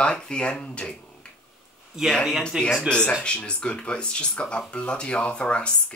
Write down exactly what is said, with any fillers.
I like the ending. Yeah, the, end, the ending's the end good. section is good, but it's just got that bloody Arthur-esque